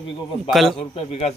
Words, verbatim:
बारह सौ रुपये बीघा